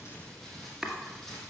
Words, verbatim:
(no speech)